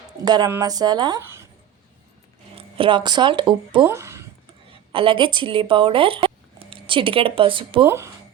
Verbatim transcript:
garam masala, rock salt, ఉప్పు, అలాగే chilli powder, చిటికెడు పసుపు,